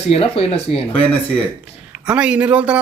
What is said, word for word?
సీఏనా పోయిన సీఏనా పోయిన సీఏ అన్న ఇన్ని రోజుల తర్వాత